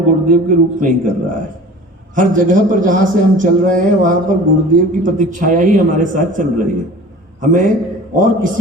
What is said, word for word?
गुरुदेव के रूप में ही कर रहा है। हर जगह पर जहाँ से हम चल रहे हैं वहाँ पर गुरुदेव की प्रतीक्षाया ही हमारे साथ चल रही है। हमें और किसी